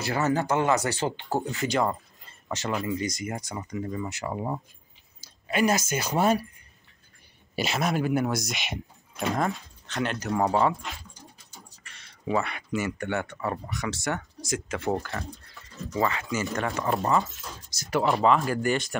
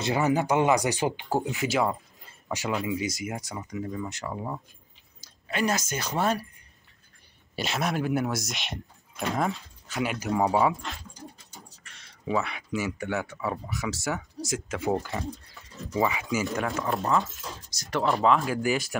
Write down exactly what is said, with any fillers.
جيراننا طلع زي صوت انفجار. ما شاء الله الانجليزيات صلاة النبي ما شاء الله. عندنا هسه يا اخوان الحمام اللي بدنا نوزعهن، تمام؟ خلينا نعدهم مع بعض. واحد اثنين ثلاثة أربعة خمسة ستة فوقها. واحد اثنين ثلاثة أربعة ستة وأربعة قديش؟